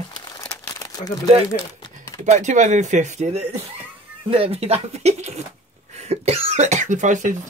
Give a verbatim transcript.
I can believe it. About two hundred and fifty, and it, that'd be that big. The price changes.